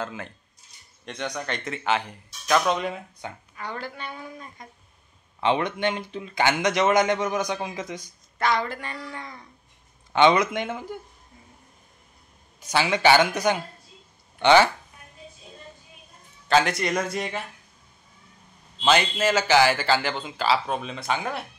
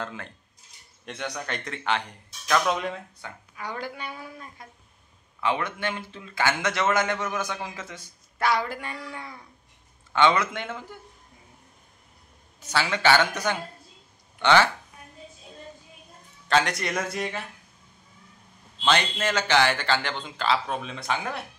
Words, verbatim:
नाही, याचा असा काहीतरी आहे. काय प्रॉब्लेम आहे सांग? आवडत नाही म्हणून नाही खात. आवडत नाही म्हणजे तुला कांदा जवळ आल्याबरोबर असा कोण करतेस? आवडत नाही ना. आवडत नाही ना म्हणजे सांग ना, कारण तर सांग. आ कांद्याची एलर्जी आहे का? माहित नाही याला काय तर कांद्यापासून का प्रॉब्लेम आहे सांग ना.